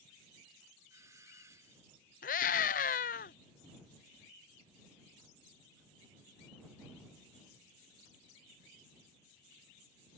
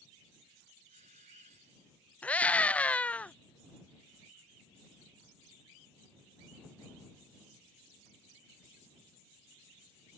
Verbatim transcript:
(no speech)